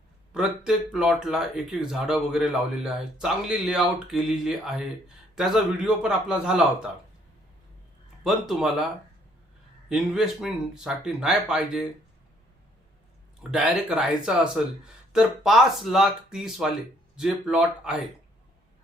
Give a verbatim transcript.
प्रत्येक प्लॉटला एक एक झाडं वगैरे लावलेले आहेत, चांगली लेआउट केलेली आहे. त्याचा व्हिडिओ पण आपला झाला होता. पण तुम्हाला इन्व्हेस्टमेंटसाठी नाही पाहिजे, डायरेक्ट राहायचं असेल तर पाच लाख तीस वाले जे प्लॉट आहे